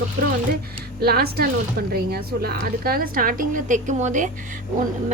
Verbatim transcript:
அப்புறம் வந்து லாஸ்ட்டாக நோட் பண்ணுறீங்க. ஸோ அதுக்காக ஸ்டார்டிங்கில் தைக்கும் போதே ஒன்